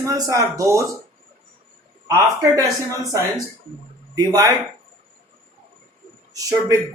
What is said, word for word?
Decimals are those after decimal signs divide should be